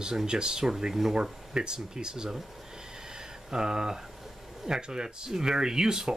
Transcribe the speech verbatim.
and just sort of ignore bits and pieces of it. Uh, actually, that's very useful